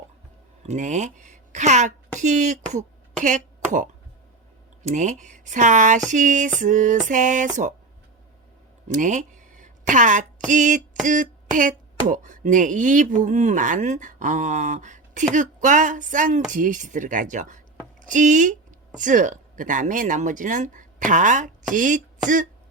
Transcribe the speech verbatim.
네, 카키쿠케코. 네, 사시스세소. 네, 타찌쯔테토. 네, 이 부분만 어, 티귿과 쌍지읒이 들어가죠. 찌, 쯔. 그 다음에 나머지는 다, 지, 쯔,